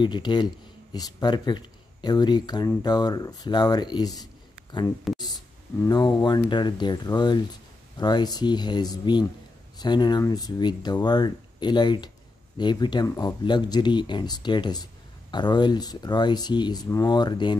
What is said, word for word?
detail is perfect. Every contour flower is continuous. No wonder that Rolls-Royce has been synonymous with the word elite, the epitome of luxury and status. A Rolls-Royce is more than